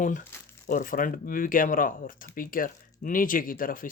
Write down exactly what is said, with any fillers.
और फ्रंट भी कैमरा और स्पीकर नीचे की तरफ